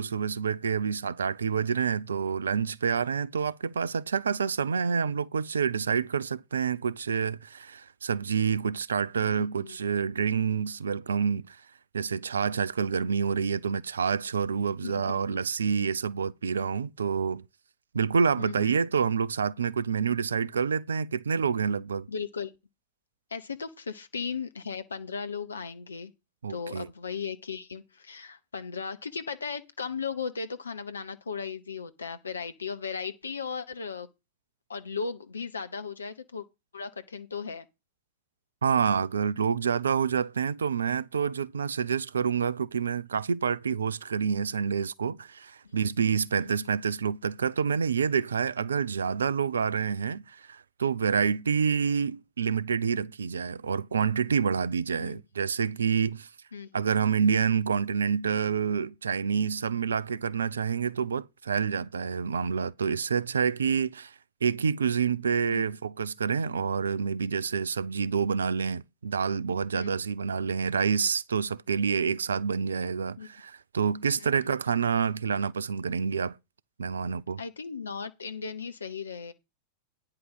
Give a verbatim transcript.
सुबह सुबह के अभी सात आठ ही बज रहे हैं, तो लंच पे आ रहे हैं, तो आपके पास अच्छा खासा समय है। हम लोग कुछ डिसाइड कर सकते हैं, कुछ सब्जी, कुछ स्टार्टर, कुछ ड्रिंक्स वेलकम। जैसे छाछ, आजकल गर्मी हो रही है तो मैं छाछ और रूह अफ़ज़ा और लस्सी ये सब बहुत पी रहा हूँ। तो बिल्कुल आप हम्म। बताइए, तो हम लोग साथ में कुछ मेन्यू डिसाइड कर लेते हैं। कितने लोग हैं लगभग? बिल्कुल। ऐसे तो फिफ्टीन है, पंद्रह लोग आएंगे। तो ओके। अब वही है कि पंद्रह, क्योंकि पता है कम लोग होते हैं तो खाना बनाना थोड़ा इजी होता है। वैरायटी और वैरायटी और और लोग भी ज्यादा हो जाए तो थोड़ा कठिन तो है। हाँ, अगर लोग ज़्यादा हो जाते हैं तो मैं तो जितना सजेस्ट करूंगा, क्योंकि मैं काफ़ी पार्टी होस्ट करी है संडेज को, बीस बीस पैंतीस पैंतीस लोग तक का, तो मैंने ये देखा है अगर ज़्यादा लोग आ रहे हैं तो वैरायटी लिमिटेड ही रखी जाए और क्वांटिटी बढ़ा दी जाए। हम्म। जैसे कि हम्म। अगर हम इंडियन, कॉन्टिनेंटल, चाइनीज सब मिला के करना चाहेंगे तो बहुत फैल जाता है मामला। तो इससे अच्छा है कि एक ही कुजीन पे हम्म। फोकस करें, और मे बी जैसे सब्जी दो बना लें, दाल बहुत ज़्यादा हम्म। सी बना लें, राइस तो सबके लिए एक साथ बन जाएगा। हम्म। तो किस तरह का खाना खिलाना पसंद करेंगी आप मेहमानों को? आई थिंक नॉर्थ इंडियन ही सही रहे।